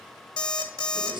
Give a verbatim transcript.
(no speech)